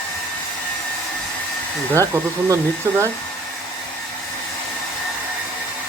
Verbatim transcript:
দেখ কত সুন্দর নিচ্ছে দেখ।